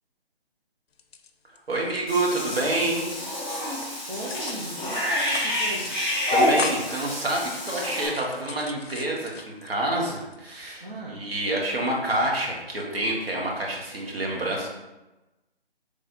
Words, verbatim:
Oi, amigo, tudo bem? Também, você não sabe o que eu achei? Eu tava fazendo uma limpeza aqui em casa e achei uma caixa que eu tenho, que é uma caixa assim de lembrança.